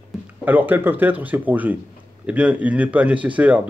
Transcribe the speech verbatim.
Alors, quels peuvent être ces projets? Eh bien, il n'est pas nécessaire